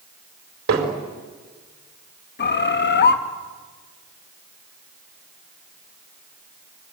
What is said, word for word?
(no speech)